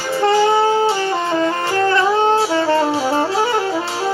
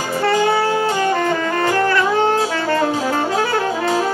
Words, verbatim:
(no speech)